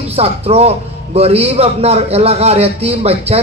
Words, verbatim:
ছাত্র গরিব আপনার এলাকার এতিম বাচ্চা